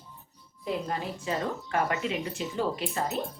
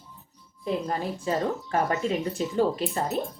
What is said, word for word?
సేమ్గానే ఇచ్చారు కాబట్టి రెండు చేతులు ఒకేసారి